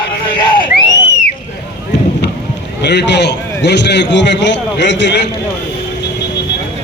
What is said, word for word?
ದಯವಿಟ್ಟು ಘೋಷಣೆ ಕೂಗಬೇಕು ಹೇಳ್ತೀವಿ.